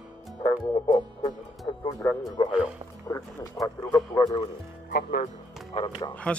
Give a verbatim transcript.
사회공헌법 제이십팔 조 일 항에 의거하여 트리티 과실료가 부과되오니 하산하여 주시기 바랍니다.